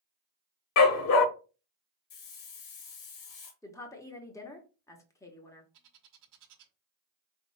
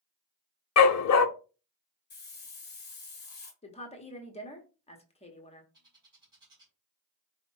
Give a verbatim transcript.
Did Papa eat any dinner? Asked Katie when her